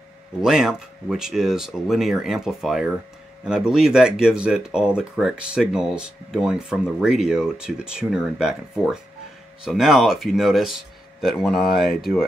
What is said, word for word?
lamp, which is a linear amplifier, and I believe that gives it all the correct signals going from the radio to the tuner and back and forth. So now if you notice that when I do a